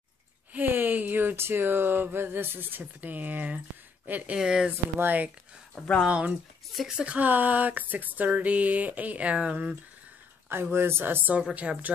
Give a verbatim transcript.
Hey YouTube, this is Tiffany. It is like around six o'clock, six thirty a m I was a sober cab driver.